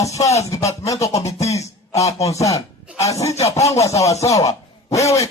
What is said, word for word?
As far as departmental committees are concerned, asijapangwa sawa sawa, wewe